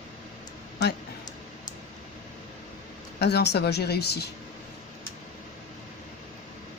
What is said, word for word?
Ouais. Ah non, ça va, j'ai réussi.